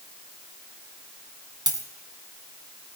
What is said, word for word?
(no speech)